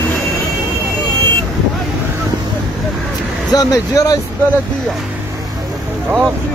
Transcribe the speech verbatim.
جامع جرايس البلديه.